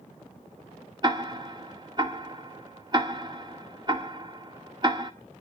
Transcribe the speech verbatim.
(no speech)